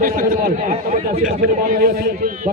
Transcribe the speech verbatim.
Terima kasih.